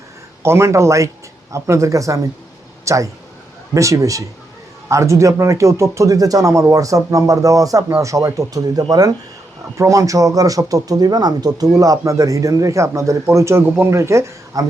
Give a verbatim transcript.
Comment আর like আপনাদের কাছে আমি চাই বেশি বেশি। আর যদি আপনারা কেউ তথ্য দিতে চান, আমার হোয়াটসঅ্যাপ নাম্বার দেওয়া আছে, আপনারা সবাই তথ্য দিতে পারেন, প্রমাণ সহকারে সব তথ্য দিবেন। আমি তথ্যগুলো আপনাদের হিডেন রেখে, আপনাদের পরিচয় গোপন রেখে আমি